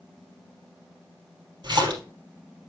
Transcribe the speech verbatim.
(no speech)